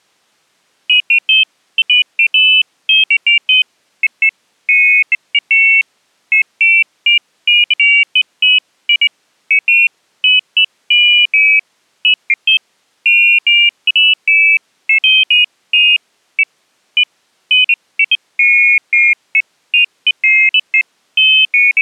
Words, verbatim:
(no speech)